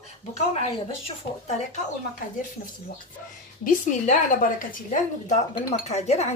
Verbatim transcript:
بقاو معايا باش تشوفوا الطريقه والمقادير في نفس الوقت. بسم الله على بركه الله. نبدا بالمقادير.